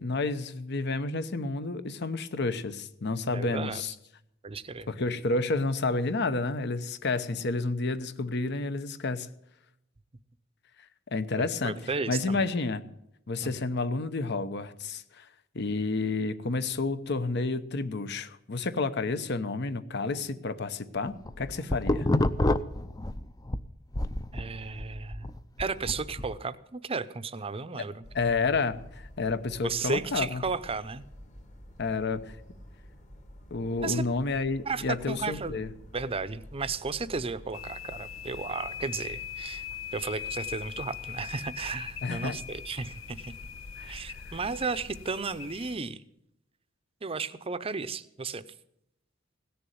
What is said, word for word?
nós vivemos nesse mundo e somos trouxas, não É verdade. sabemos. Pode crer. Porque os trouxas não sabem de nada, né? Eles esquecem. Se eles um dia descobrirem, eles esquecem. É Pode interessante. ter isso Mas também. imagina, você Hum. sendo um aluno de Hogwarts e começou o torneio Tribucho. Você colocaria seu nome no cálice para participar? O que é que você faria? É, Era a pessoa que colocava? Como que era que funcionava? Eu não lembro. É, Era, era a pessoa que Você que tinha que colocava. colocar, né? Era o, Mas o é nome aí pra ia ficar ter o com raiva. sorteio. Verdade. Mas com certeza eu ia colocar, cara. Eu, ah, quer dizer, eu falei com certeza muito rápido, né? Eu não sei. Mas eu acho que estando ali, eu acho que eu colocaria isso. Você.